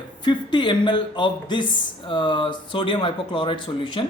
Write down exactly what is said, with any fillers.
fifty milliliters of this uh, sodium hypochlorite solution.